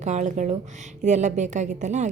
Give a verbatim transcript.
ಕಾಳುಗಳು ಇದೆಲ್ಲ ಬೇಕಾಗಿತ್ತಲ್ಲ